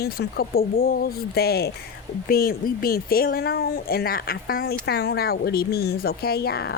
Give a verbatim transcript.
some couple walls that been we been failing on, and I, I finally found out what it means. Okay, y'all.